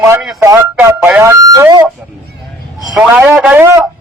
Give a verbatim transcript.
मानी साहब का बयान जो सुनाया गया